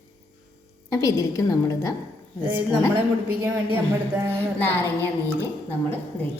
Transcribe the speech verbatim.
അപ്പോൾ ഇതിലേക്ക് നമ്മളിതാ നമ്മളെ മുടിപ്പിക്കാൻ വേണ്ടി നമ്മളെടുത്ത നാരങ്ങ നീര് നമ്മൾ ഇതിലേക്ക്